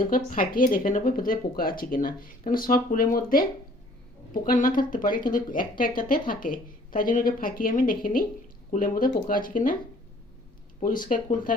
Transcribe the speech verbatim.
ফাটিয়ে দেখে নেবো ভেতরে পোকা আছে কিনা, কারণ সব ফুলের মধ্যে পোকা না থাকতে পারে কিন্তু একটা একটাতে থাকে, তাই জন্য যে ফাটিয়ে আমি দেখে নিই কুলের মধ্যে পোকা আছে কিনা। পরিষ্কার কুল থাকলে